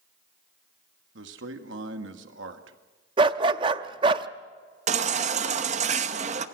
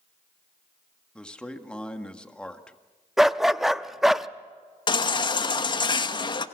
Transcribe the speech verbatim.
The straight line is art.